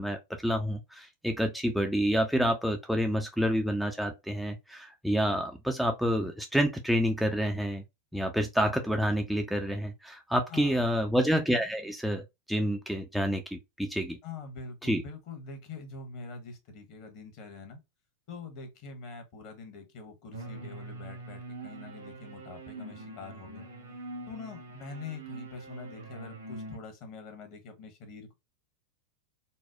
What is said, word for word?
मैं पतला हूँ, एक अच्छी बॉडी या फिर आप थोड़े मस्कुलर भी बनना चाहते हैं या बस आप स्ट्रेंथ ट्रेनिंग कर रहे हैं या फिर ताकत बढ़ाने के लिए कर रहे हैं। आपकी अ, हाँ। वजह क्या है इस जिम के जाने की पीछे की? हाँ, बिल्कुल, जी। बिल्कुल। देखिए, जो मेरा जिस तरीके का दिनचर्या है ना, तो देखिए मैं पूरा दिन देखिए वो कुर्सी टेबल पे बैठ-बैठ के कहीं न कहीं देखिए मोटापे का मैं शिकार हो गया। तो ना मैंने कहीं पे सुना है देखिए अगर कुछ थोड़ा समय अगर मैं देखिए अपने शरीर को